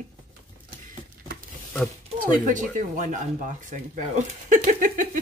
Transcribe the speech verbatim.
I'll only put you through one unboxing, though.